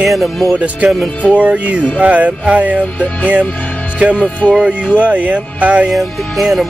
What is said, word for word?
Animal that's coming for you. I am, I am the M that's coming for you. I am, I am the animal.